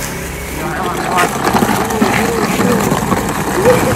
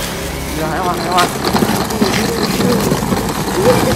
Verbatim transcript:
Lewat, lewat, lewat.